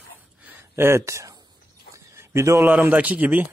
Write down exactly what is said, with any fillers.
Evet. Videolarımdaki gibi